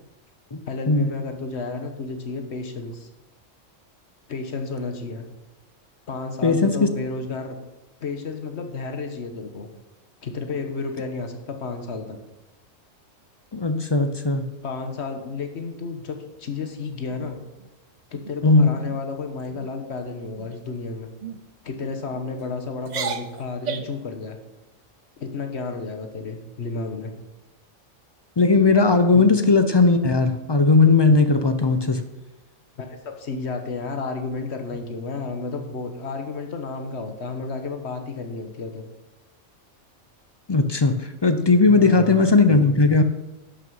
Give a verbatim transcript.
LLB में अगर तू जाएगा ना, तुझे चाहिए पेशेंस। पेशेंस होना चाहिए। पाँच साल से पेशेंस तो किस? बेरोजगार। पेशेंस मतलब धैर्य चाहिए तेरे को, कि तेरे पे एक भी रुपया नहीं आ सकता पाँच साल तक। अच्छा अच्छा। पाँच साल, लेकिन तू जब चीजें सीख गया ना, तो तेरे को हम्म। हराने वाला कोई माई का लाल पैदा नहीं होगा इस दुनिया में, कि तेरे सामने बड़ा सा बड़ा पढ़ा लिखा आदमी चू कर जाए। इतना ज्ञान हो जाएगा तेरे दिमाग में। लेकिन मेरा आर्गुमेंट स्किल अच्छा नहीं है यार, आर्गुमेंट मैं नहीं कर पाता हूँ अच्छे से। मैंने सब सीख जाते हैं यार, आर्ग्यूमेंट करना ही क्यों है, मैं तो बोल आर्ग्यूमेंट तो नाम का होता है, हमें जाके मैं बात ही करनी होती है तो। अच्छा, टीवी में दिखाते हैं वैसा नहीं करना क्या क्या?